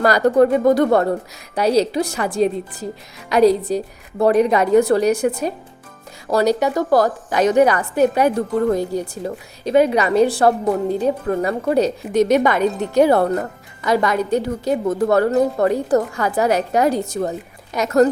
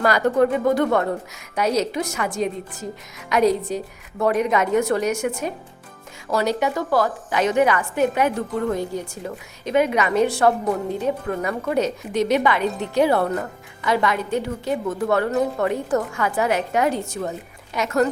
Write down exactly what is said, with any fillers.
মা তো করবে বধূ বরণ, তাই একটু সাজিয়ে দিচ্ছি। আর এই যে বরের গাড়িও চলে এসেছে। অনেকটা তো পথ, তাই ওদের আসতে প্রায় দুপুর হয়ে গিয়েছিল। এবার গ্রামের সব মন্দিরে প্রণাম করে দেবে বাড়ির দিকে রওনা। আর বাড়িতে ঢুকে বধূ বরণের পরেই তো হাজার একটা রিচুয়াল। এখন